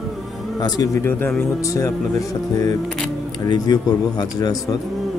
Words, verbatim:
আজকের ভিডিওতে আমি হচ্ছে আপনাদের সাথে রিভিউ করব হাজরা আসওয়াদ।